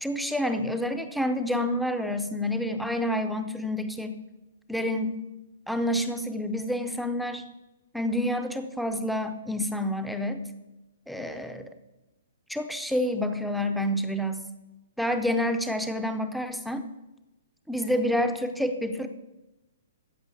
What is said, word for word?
Çünkü şey hani özellikle kendi canlılar arasında ne bileyim aynı hayvan türündekilerin anlaşması gibi. Bizde insanlar hani dünyada çok fazla insan var evet. Ee, Çok şey bakıyorlar bence biraz. Daha genel çerçeveden bakarsan bizde birer tür tek bir tür